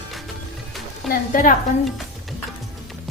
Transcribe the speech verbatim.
नंतर आपण